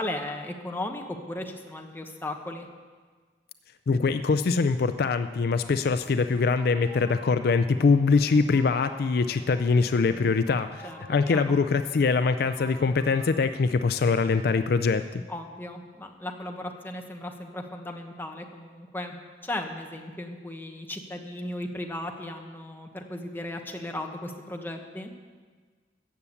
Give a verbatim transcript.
È economico oppure ci sono altri ostacoli? Dunque, i costi sono importanti, ma spesso la sfida più grande è mettere d'accordo enti pubblici, privati e cittadini sulle priorità. Anche Certo, la burocrazia e la mancanza di competenze tecniche possono rallentare i progetti. ovvio, ma la collaborazione sembra sempre fondamentale comunque. C'è un esempio in cui i cittadini o i privati hanno, per così dire, accelerato questi progetti?